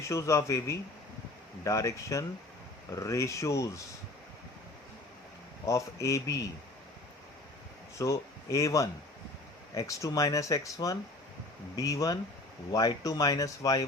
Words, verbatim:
ratios of A V, direction ratios of A B. So A one, x two minus x one, B one, y two minus y